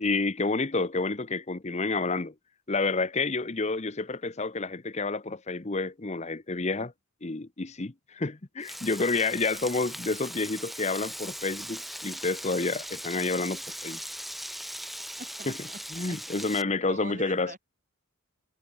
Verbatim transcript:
Y qué bonito, qué bonito que continúen hablando. La verdad es que yo, yo, yo siempre he pensado que la gente que habla por Facebook es como la gente vieja, y, y sí. Yo creo que ya, ya somos de esos viejitos que hablan por Facebook y ustedes todavía están ahí hablando por Facebook. Eso me, me causa mucha Podría gracia. ser.